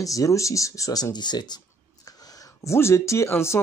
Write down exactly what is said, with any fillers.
zéro six soixante-dix-sept. Vous étiez ensemble